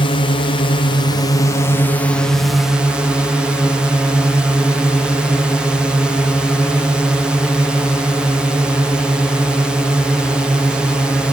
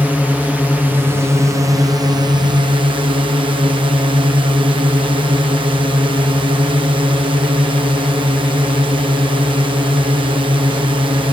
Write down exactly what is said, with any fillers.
(no speech)